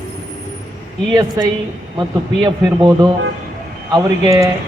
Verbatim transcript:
E S I ಮತ್ತು P F ಇರ್ಬೋದು, ಅವರಿಗೆ